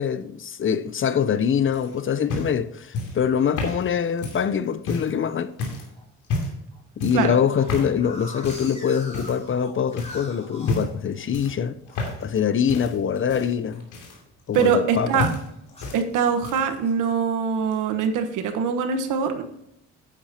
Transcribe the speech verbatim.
eh, sacos de harina o cosas así entre medio. Pero lo más común es panque porque es lo que más hay. Y las Claro. hojas, tú le- lo- los sacos tú los puedes ocupar para, para otras cosas, los puedes ocupar para hacer silla, para hacer harina, para guardar harina, o Pero guardar papas. esta, esta hoja no, no interfiere como con el sabor.